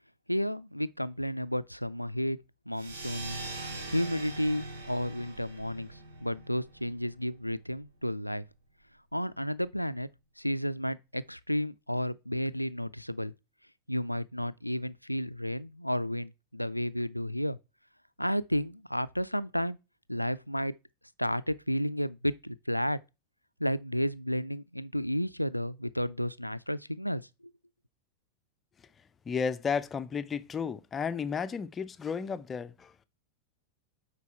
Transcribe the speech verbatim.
Here we complain about summer heat, mountains, humidity, or winter mornings, but those changes give rhythm to life. On another planet, seasons might extreme or barely noticeable. You might not even feel rain or wind the way we do here. I think after some time, life might start feeling a bit flat, like days blending into each other without those natural signals. Yes, that's completely true. And imagine kids growing up there.